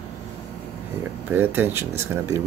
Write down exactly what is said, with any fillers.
Here, pay attention. It's going to be